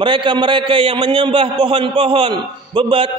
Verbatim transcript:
Mereka-mereka yang menyembah pohon-pohon, bebat